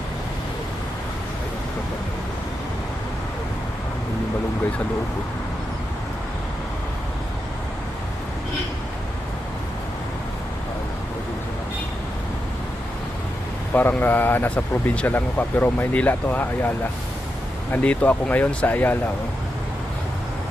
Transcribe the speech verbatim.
Hindi malunggay sa loob po. Parang uh, nasa probinsya lang ako, pero Maynila to ha, Ayala. Nandito ako ngayon sa Ayala. Oh.